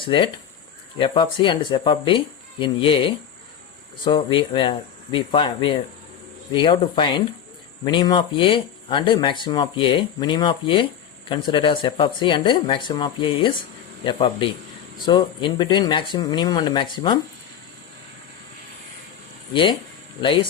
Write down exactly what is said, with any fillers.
that f of c and f of d in A. So we uh, we find we we have to find minimum of A and maximum of A. Minimum of A considered as f of c and maximum of A is f of d. So in between maximum minimum and maximum A lies